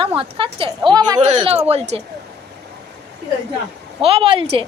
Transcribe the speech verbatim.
মদ খাচ্ছে ও বাচ্চা ছেলে ও বলছে ও বলছে